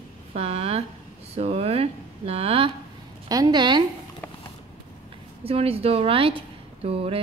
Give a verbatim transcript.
fa, sol, la, and then this one is do, right? Do, re,